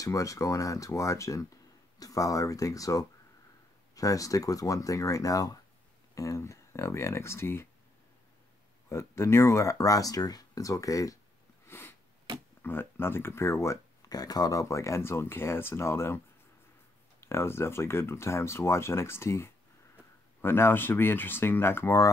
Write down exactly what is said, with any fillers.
too much going on to watch and to follow everything. So try to stick with one thing right now, and that'll be N X T. But the new roster is okay, but nothing compared to what got caught up, like Enzo and Cass and all them. That was definitely good times to watch N X T. But now it should be interesting. Nakamura